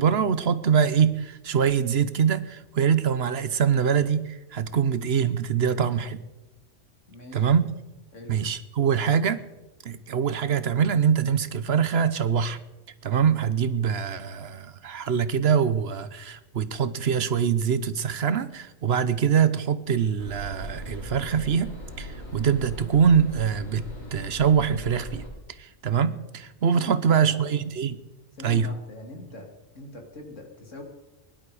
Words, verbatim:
الكزبره، وتحط بقى ايه شويه زيت كده، ويا ريت لو معلقه سمنه بلدي هتكون بت ايه بتديها طعم حلو. ماشي. تمام. حلو. ماشي. اول حاجه اول حاجه هتعملها ان انت تمسك الفرخه تشوحها. تمام. هتجيب آه، حله كده و... وتحط فيها شويه زيت وتسخنها، وبعد كده تحط ال- آه، الفرخه فيها، وتبدأ تكون آه، بتشوح الفراخ فيها. تمام. وبتحط بقى ثانية شوية واحدة. ايه. ثانية ايوه. واحدة، يعني انت انت بتبدأ تسوي